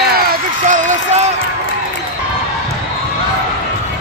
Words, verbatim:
Yeah, good shot, Alyssa.